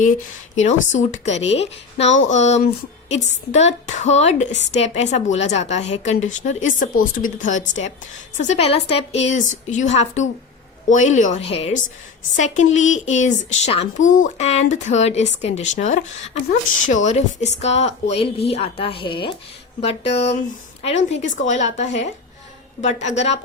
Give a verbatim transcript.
You know suit करे. Now it's the third step ऐसा बोला जाता है. Conditioner is suppose to be the third step. सबसे पहला step is you have to oil your hairs. Secondly is shampoo and the third is conditioner. I'm not sure if इसका oil भी आता है, but um, I don't think इसका oil आता है. But अगर आप